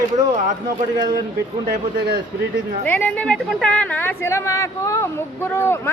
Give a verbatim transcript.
ఇప్పుడు ఆత్మ ఒకటి కాదు పెట్టుకుంటే అయిపోతుంది కదా స్పిరిట్. నేను ఎందుకు పెట్టుకుంటా? నా శిల మాకు ముగ్గురు